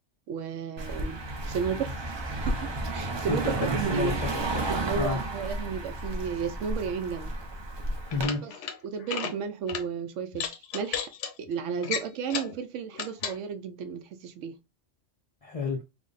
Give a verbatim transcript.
وفي المطبخ في المطبخ أساسي هو هو لازم يبقى فيه يا صنوبر يا عين جمل اهم. بس، وتتبيلة بملح وشوية فلفل، ملح اللي على ذوقك يعني، وفلفل حاجة صغيرة جدًا ما تحسّش بيها. حلو.